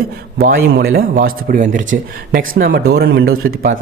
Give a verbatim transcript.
வாயு மூலையில் வாஸ்துப்படி வந்துருச்சு. நெக்ஸ்ட் நம்ம டோர் அண்ட் விண்டோஸ் பற்றி பார்த்தோம்.